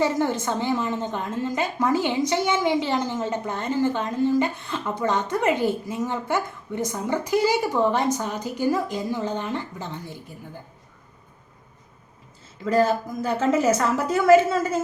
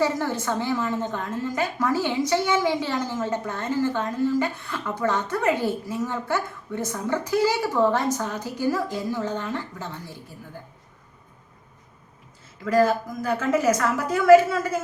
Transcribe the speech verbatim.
തരുന്ന ഒരു സമയമാണെന്ന് കാണുന്നുണ്ട്. മണി ഏൺ ചെയ്യാൻ വേണ്ടിയാണ് നിങ്ങളുടെ പ്ലാൻ എന്ന് കാണുന്നുണ്ട്. അപ്പോൾ അതുവഴി നിങ്ങൾക്ക് ഒരു സമൃദ്ധിയിലേക്ക് പോകാൻ സാധിക്കുന്നു എന്നുള്ളതാണ് ഇവിടെ വന്നിരിക്കുന്നത്. ഇവിടെ എന്താ കണ്ടില്ലേ, സാമ്പത്തികം വരുന്നുണ്ട്.